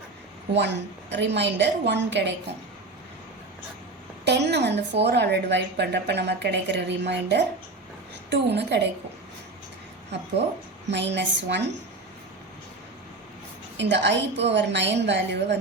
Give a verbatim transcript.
One reminder one கிடைக்கும். டென்னை வந்து ஃபோரால் divide பண்ணுறப்ப நமக்கு கிடைக்கிற ரிமைண்டர் டூன்னு கிடைக்கும். அப்போது மைனஸ் ஒன் இந்த ஐ பவர் நைன் வேல்யூவை வந்து